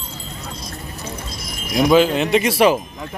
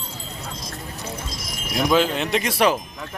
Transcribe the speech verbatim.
ఎనభై ఎంతకి ఇస్తావు?